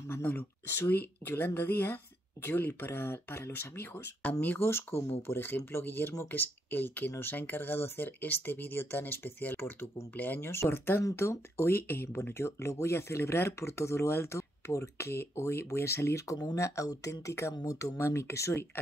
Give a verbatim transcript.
Manolo, soy Yolanda Díaz, Yoli para, para los amigos. Amigos como por ejemplo Guillermo, que es el que nos ha encargado hacer este vídeo tan especial por tu cumpleaños. Por tanto, hoy, eh, bueno, yo lo voy a celebrar por todo lo alto porque hoy voy a salir como una auténtica motomami que soy.